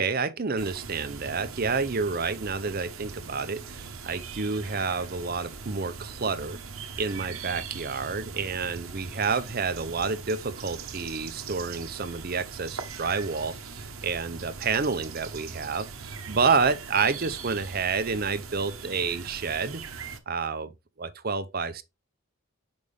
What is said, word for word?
Okay, I can understand that. Yeah, you're right. Now that I think about it, I do have a lot of more clutter in my backyard, and we have had a lot of difficulty storing some of the excess drywall and uh, paneling that we have. But I just went ahead and I built a shed, uh, a twelve by